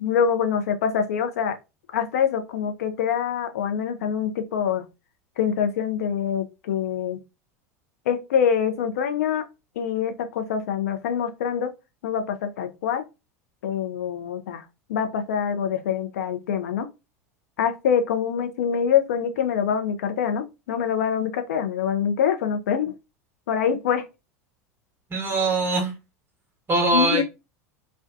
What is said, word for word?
Luego, bueno, se pasa así, o sea, hasta eso, como que te da, o al menos a mí un tipo sensación de que este es un sueño y esta cosa, o sea, me lo están mostrando, no va a pasar tal cual, pero, o sea, va a pasar algo diferente al tema, ¿no? Hace como un mes y medio soñé que me robaron mi cartera, ¿no? No me robaron mi cartera, me robaron mi teléfono, pero por ahí fue. No. Ay,